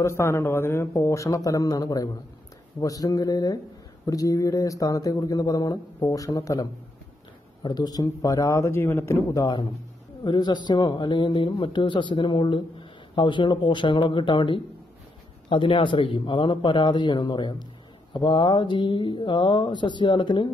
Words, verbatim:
ഒരു സ്ഥാനം ഉണ്ടാവും, അതിന് പോഷണതലം എന്നാണ് പറയുന്നത്. ഉപശൃംഖലയിലെ ഒരു ജീവിയുടെ സ്ഥാനത്തെ കുറിക്കുന്ന പദമാണ് പോഷണതലം. അടുത്ത ക്വസ്റ്റ്യൻ, പരാദജീവനത്തിന് ഉദാഹരണം. ഒരു സസ്യമോ അല്ലെങ്കിൽ എന്തെങ്കിലും മറ്റൊരു സസ്യത്തിന് മുകളിൽ ആവശ്യമുള്ള പോഷകങ്ങളൊക്കെ കിട്ടാൻ വേണ്ടി അതിനെ ആശ്രയിക്കും, അതാണ് പരാദജീവനം എന്ന് പറയാം. അപ്പോൾ ആ ജീ ആ സസ്യജാലത്തിന്